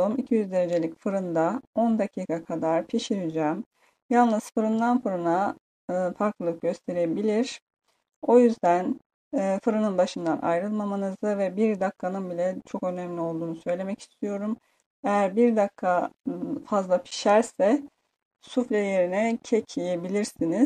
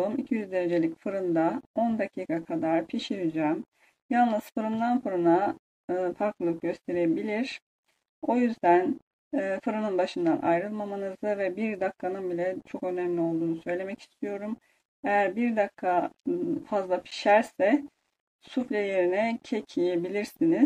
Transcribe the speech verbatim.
iki yüz derecelik fırında on dakika kadar pişireceğim. Yalnız fırından fırına e, farklılık gösterebilir. O yüzden e, fırının başından ayrılmamanızı ve bir dakikanın bile çok önemli olduğunu söylemek istiyorum. Eğer bir dakika fazla pişerse sufle yerine kek yiyebilirsiniz.